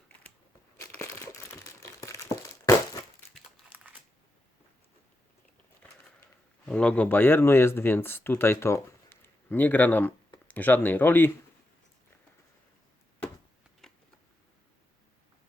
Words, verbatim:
Logo Bayernu jest, więc tutaj to nie gra nam żadnej roli.